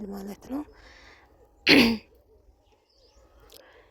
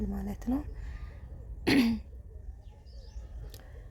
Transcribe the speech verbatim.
ማለት ነው።